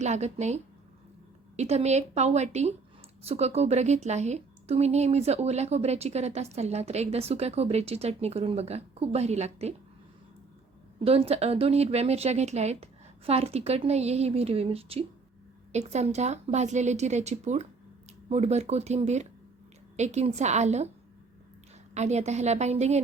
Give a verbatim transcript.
लागत नाही. इथं मी एक पाववाटी सुकं खोबरं घेतलं आहे. तुम्ही नेहमी जर ओल्या खोबऱ्याची करत असाल ना तर एकदा सुक्या खोबऱ्याची चटणी करून बघा, खूप भारी लागते. दोन च दोन हिरव्या मिरच्या घेतल्या आहेत. फार तिखट नाही आहे ही हिरवी मिरची. एक चमचा भाजलेले जिऱ्याची पूड, मुठभर कोथिंबीर, एक इंच आलं आणि आता ह्याला बाइंडिंग